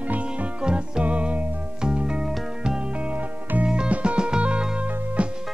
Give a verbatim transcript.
mi corazón.